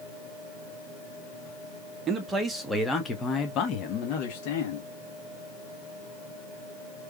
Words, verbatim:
In the place laid occupied by him another stand.